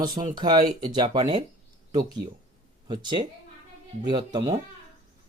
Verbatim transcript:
জনসংখ্যায় জাপানের টোকিও হচ্ছে বৃহত্তম